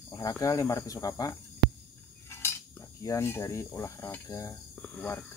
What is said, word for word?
Olahraga lempar pisau kapak bagian dari olahraga keluarga.